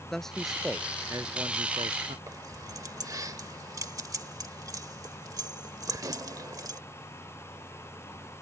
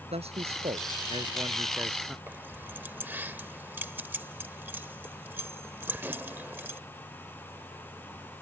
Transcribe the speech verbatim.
Thus he spoke, as one who says, "Come."